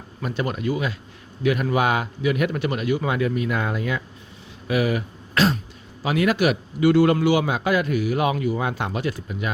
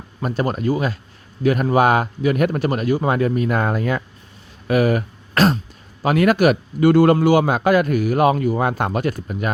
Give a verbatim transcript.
มันจะหมดอายุไงเดือนธันวาเดือนเฮดมันจะหมดอายุประมาณเดือนมีนาอะไรเงี้ยเออ ตอนนี้ถ้าเกิดดูดูรวมๆอ่ะก็จะถือรองอยู่ประมาณสามร้อยเจ็ดสิบสัญญา